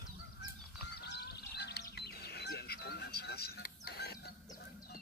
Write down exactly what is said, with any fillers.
Wie ein Sprung ins Wasser.